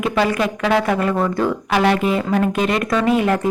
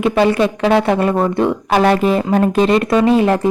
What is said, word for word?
పళ్ళకి ఎక్కడా తగలకూడదు. అలాగే మన గెరెటితోనే ఇలా